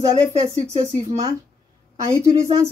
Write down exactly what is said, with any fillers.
Vous allez faire successivement en utilisant